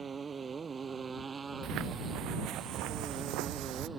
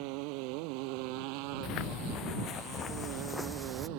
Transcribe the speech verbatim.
(no speech)